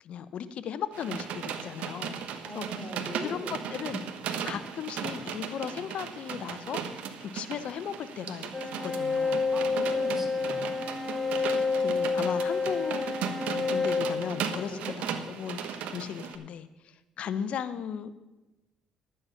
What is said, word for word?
그냥 우리끼리 해 먹던 음식들이 있잖아요. 그래서 어 그런 네. 것들은 가끔씩 일부러 생각이 나서 좀 집에서 해 먹을 때가 있거든요. 아 그러시구나. 그 아마 한국 분들이라면 어렸을 때 다 먹어본 음식일 텐데 간장